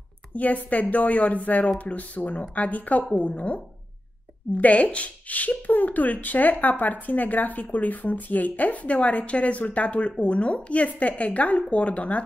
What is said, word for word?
este doi ori zero plus unu, adică unu. Deci, și punctul C aparține graficului funcției f, deoarece rezultatul unu este egal cu ordonata